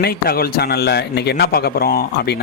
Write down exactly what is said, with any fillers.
சென்னை தகவல் சேனலில் இன்றைக்கி என்ன பார்க்க போகிறோம் அப்படின்னா